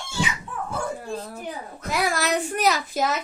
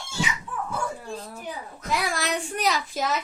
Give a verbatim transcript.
Benim aynısını yap ya.